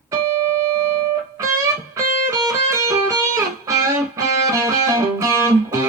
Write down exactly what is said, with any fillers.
(no speech)